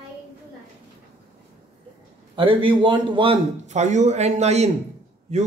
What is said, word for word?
Are we want one, five and nine. You